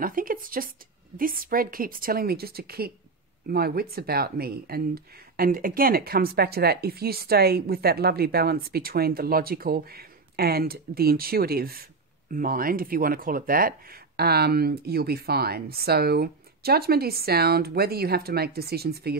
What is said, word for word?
I think it's just, this spread keeps telling me just to keep my wits about me. And and again, it comes back to that, if you stay with that lovely balance between the logical and the intuitive mind, if you want to call it that, um, you'll be fine. So judgment is sound, whether you have to make decisions for yourself